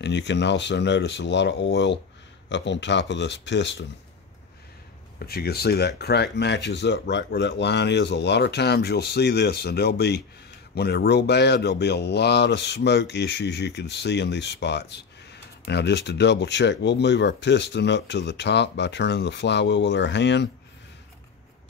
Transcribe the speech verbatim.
And you can also notice a lot of oil up on top of this piston. But you can see that crack matches up right where that line is. A lot of times you'll see this, and there'll be, when they're real bad, there'll be a lot of smoke issues you can see in these spots. Now, just to double check, we'll move our piston up to the top by turning the flywheel with our hand.